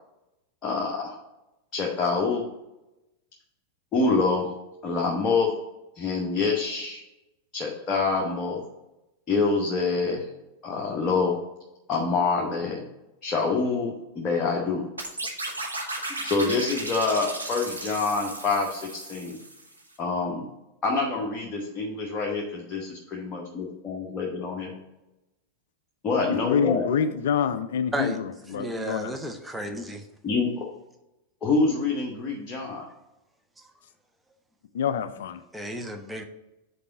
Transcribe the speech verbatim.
Chetau, Ulo, Lamoth, Henyesh, Chetamoth, Ilze, Lo, Amarle, Shaul, Be'adu. So this is uh, First John five sixteen. Um, I'm not going to read this English right here because this is pretty much translated on here. What? No reading Greek John in right. Hebrew. Right. Yeah, this is crazy. You, who's reading Greek John? Y'all have fun. Yeah, he's a big